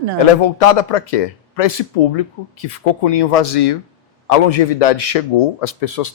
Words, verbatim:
Não. Ela é voltada para quê? Para esse público que ficou com o ninho vazio, a longevidade chegou, as pessoas